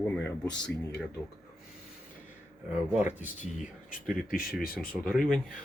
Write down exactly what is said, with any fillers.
або синій рядок. Вартість її чотири тисячі вісімсот гривень.